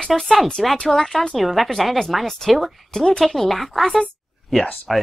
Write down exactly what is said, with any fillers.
Makes no sense. You add two electrons and you're represented as minus two? Didn't you take any math classes? Yes, I